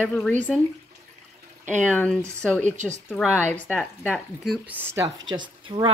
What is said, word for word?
whatever reason. And so it just thrives. That, that goop stuff just thrives.